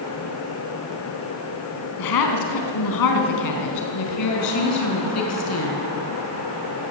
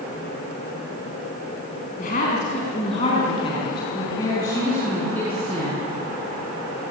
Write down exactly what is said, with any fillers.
The hat was cut from the heart of the cabbage, and the fair shoes from the thick stem.